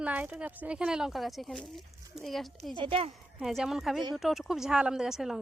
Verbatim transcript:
না এটা ক্যাপসিকাম এখানে লঙ্কা গাছ এখানে এই গাছ এই এটা হ্যাঁ যেমন খাবি দুটো খুব ঝাল আমাদের গাছের লঙ্কা